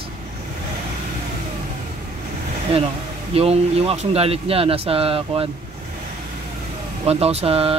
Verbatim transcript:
Ayan o, yung, yung action galit niya nasa one thousand